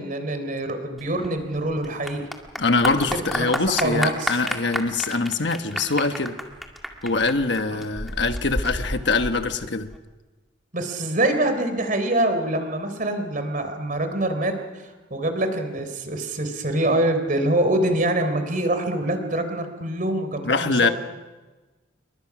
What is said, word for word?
ان ان بيورن ابن رولو الحقيقي. انا برضو شفت هي بص هي انا هي مس انا ما سمعتش بس هو قال كده هو قال قال كده في اخر حته قال لباجرسا كده. بس ازاي بقى دي, دي حقيقه؟ ولما مثلا لما ما راجنر مات وجاب لك ان السري ايرد اللي هو اودن يعني لما جه راح لاولاد راجنر كلهم وجاب راح ل